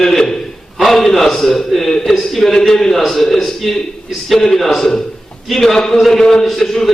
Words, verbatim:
Hal binası, e, eski belediye binası, eski iskele binası gibi aklınıza gelen işte şurada